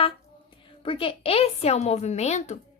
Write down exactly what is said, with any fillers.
Porque esse é o movimento